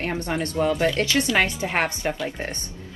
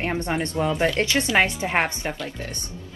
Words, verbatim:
Amazon as well, but it's just nice to have stuff like this.